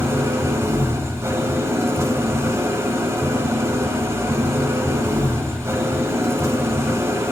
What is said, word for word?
(no speech)